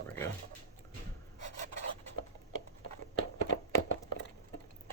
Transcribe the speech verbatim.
There we go.